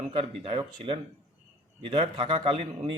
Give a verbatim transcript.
এখানকার বিধায়ক ছিলেন। বিধায়ক থাকাকালীন উনি